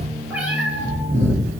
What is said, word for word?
(no speech)